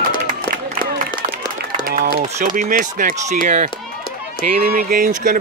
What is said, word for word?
No, she'll be missed next year. Kaylee McGain's going to